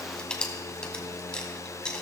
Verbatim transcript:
(no speech)